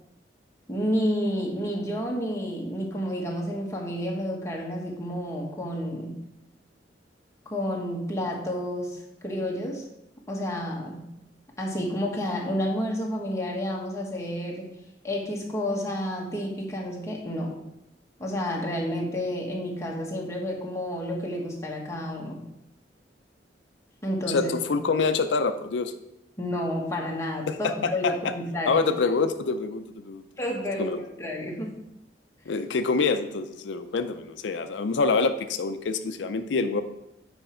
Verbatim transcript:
Ni, ni yo, ni, ni como digamos en mi familia me educaron así como con, con platos criollos. O sea, así como que a- un almuerzo familiar y vamos a hacer X cosa típica, no sé qué. No. O sea, realmente en mi casa siempre fue como lo que le gustara a cada uno. O sea, tú Entonces, full comida chatarra, por Dios. no, para nada, todo lo Ah, te contrario. pregunto, te pregunto, te Todo lo pregunto. contrario. Eh, ¿Qué comías entonces? Pero cuéntame, no sé. Hemos hablado de la pizza única exclusivamente y el huevo.